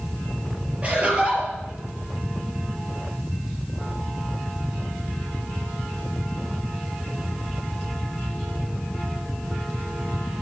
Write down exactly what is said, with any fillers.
(no speech)